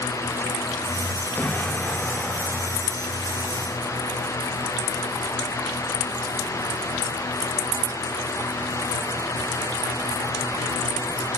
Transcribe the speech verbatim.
(no speech)